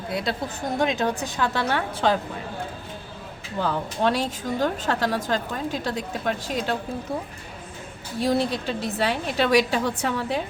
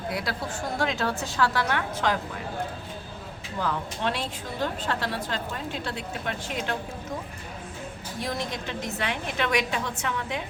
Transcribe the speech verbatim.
এটা খুব সুন্দর, এটা হচ্ছে সাত আনা ছয় পয়েন্ট। ওয়াও, অনেক সুন্দর, সাত আনা ছয় পয়েন্ট। এটা দেখতে পাচ্ছি, এটাও কিন্তু ইউনিক একটা ডিজাইন। এটা ওয়েটটা হচ্ছে আমাদের